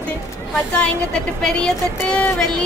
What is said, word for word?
மச்சான் எங்க தட்டு பெரிய தட்டு வெள்ளி